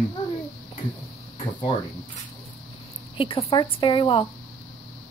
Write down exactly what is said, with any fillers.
Farting. He farts very well.